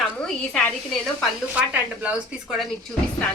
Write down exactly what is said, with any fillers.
ఈ శారీకి నేను పళ్ళు పార్ట్ అండ్ బ్లౌజ్ పీస్ కూడా మీకు చూపిస్తాను.